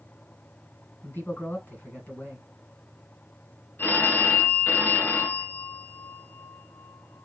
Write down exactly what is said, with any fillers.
When people grow up, they forget the way.